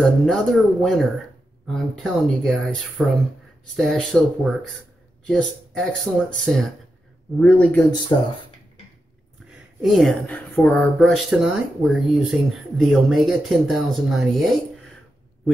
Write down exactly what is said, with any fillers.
Another winner, I'm telling you guys, from Stash Soap Works. Just excellent scent. Really good stuff. And for our brush tonight, we're using the Omega ten thousand ninety-eight.